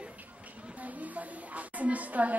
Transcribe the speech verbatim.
Sinister